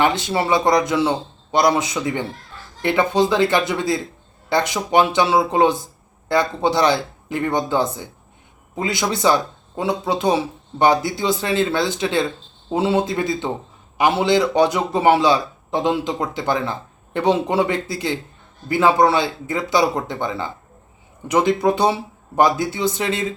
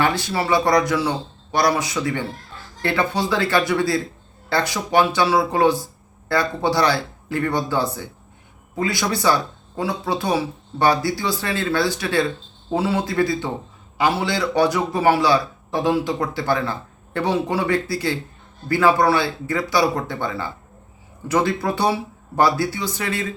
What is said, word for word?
নালিশি মামলা করার জন্য পরামর্শ দিবেন। এটা ফৌজদারি কার্যবিধির একশো পঞ্চান্নর ক্লোজ এক উপধারায় লিপিবদ্ধ আছে। পুলিশ অফিসার কোনো প্রথম বা দ্বিতীয় শ্রেণীর ম্যাজিস্ট্রেটের অনুমতি ব্যতীত আমলের অযোগ্য মামলার তদন্ত করতে পারে না এবং কোনো ব্যক্তিকে বিনা প্রণয় গ্রেপ্তারও করতে পারে না। যদি প্রথম বা দ্বিতীয় শ্রেণীর